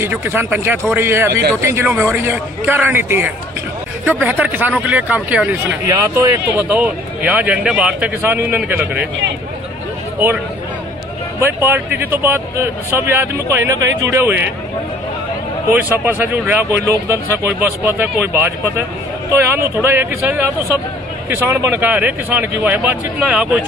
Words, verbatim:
ये जो किसान पंचायत हो रही है अभी दो तीन जिलों में हो रही है, क्या रणनीति है जो बेहतर किसानों के लिए काम किया इसने? यहाँ तो एक तो बताओ, यहाँ झंडे भारतीय किसान यूनियन के लग रहे, और भाई पार्टी की तो बात सब आदमी कहीं ना कहीं जुड़े हुए हैं, कोई सपा से जुड़ रहा, कोई लोकदल से, कोई बसपा है, कोई भाजपा है, तो यहाँ थोड़ा एक ही यहाँ तो सब किसान बनकर किसान की वो है बातचीत ना, यहाँ कोई